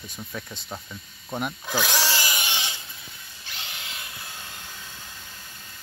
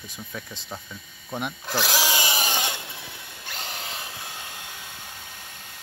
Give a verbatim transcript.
Put some thicker stuff in. Go on then, go.